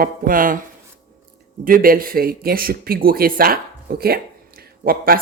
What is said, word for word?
On prend deux belles feuilles. Il y a un chouc plus gros que ça. OK? On va passer